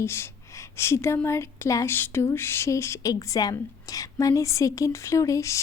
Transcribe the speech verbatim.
সীতামার class two শেষ exam, মানে second ফ্লোরে